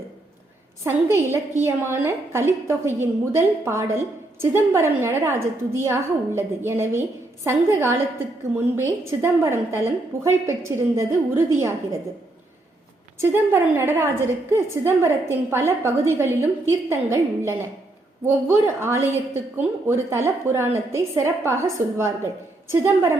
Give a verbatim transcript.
சங்க இலக்கியமான கலித்தொகையின் முதல் பாடல் சிதம்பரம் நடராஜ துதியாக உள்ளது. எனவே சங்க காலத்துக்கு முன்பே சிதம்பரம் தலம் புகழ் பெற்றிருந்தது உறுதியாகிறது. சிதம்பரம் நடராஜருக்கு சிதம்பரத்தின் பல பகுதிகளிலும் தீர்த்தங்கள் உள்ளன. ஒவ்வொரு ஆலயத்துக்கும் ஒரு தல புராணத்தை சிறப்பாக சொல்வார்கள். சிதம்பரம்